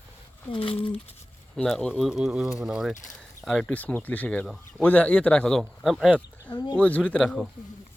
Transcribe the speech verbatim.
না ওই ওই ওইভাবে না, ওরে আর একটু স্মুথলি শেখাই দাও। ওই যে ইয়েতে রাখো, দাও ওই ঝুড়িতে রাখো।